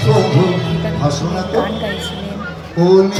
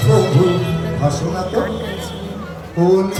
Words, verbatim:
প্রভু ঘোষণা তো